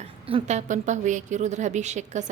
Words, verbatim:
आता आपण पाहूया की रुद्राभिषेक कसा